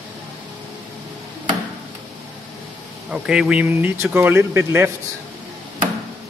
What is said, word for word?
Okay, we need to go a little bit left